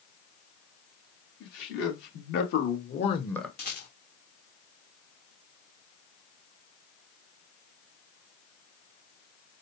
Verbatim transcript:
if you have never worn them?